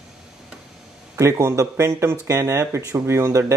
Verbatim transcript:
Click on the Pentium Scan app. It should be on the